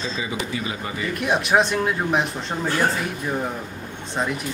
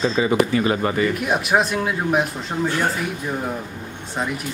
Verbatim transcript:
करें तो कितनी गलत बात है। देखिए, अक्षरा सिंह ने जो मैं सोशल मीडिया से ही जो सारी चीज़